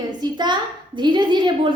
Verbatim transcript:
सीता धीरे धीरे बोल